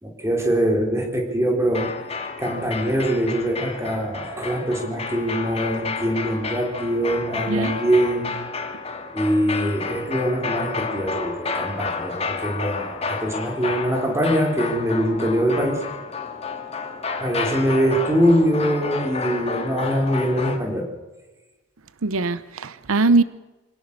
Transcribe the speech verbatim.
No quiero ser despectivo, pero campañeros, le digo acá, las personas que no entienden rápido, hablan Ujú. bien, y es de una forma despectiva, yo digo, campañeros, porque la- las personas que viven en la campaña, que es del interior del país, carecen de estudio y no hablan muy bien el español. Ya. Ah, mira.